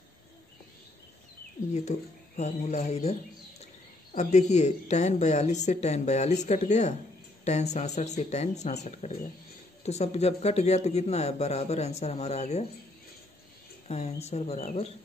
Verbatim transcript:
ये तो फार्मूला है इधर। अब देखिए टैन बयालीस से टैन बयालीस कट गया, टैन सड़सठ से टैन सड़सठ कट गया, तो सब जब कट गया तो कितना है बराबर, आंसर हमारा आ गया, आंसर बराबर